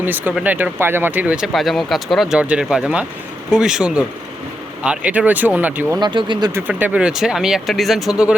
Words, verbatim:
Miss করবেন না। এটার পায়জামাটি রয়েছে, পায়জামাও কাজ করা, জর্জেটের পায়জামা, খুবই সুন্দর। আর এটা রয়েছে ওড়নাটি, ওড়নাটিও কিন্তু ডিফারেন্ট টাইপের রয়েছে। আমি একটা ডিজাইন সুন্দর করে